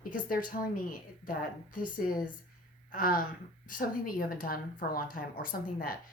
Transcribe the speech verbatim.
because they're telling me that this is um, something that you haven't done for a long time, or something that